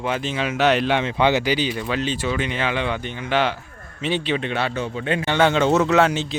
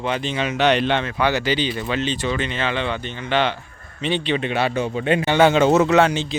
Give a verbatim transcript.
பார்த்தீங்கன்னா எல்லாமே பார்க்க தெரியுது. வள்ளி சோடினையால் பார்த்தீங்கன்னா மினிக்கி விட்டுக்கிட ஆட்டோவை போட்டு நல்லா அங்கே ஊருக்குள்ளே நிற்கிது.